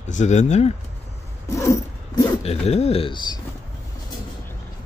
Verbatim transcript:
Is it in there? It is.